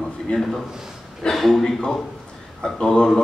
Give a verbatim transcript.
conocimiento público a todos los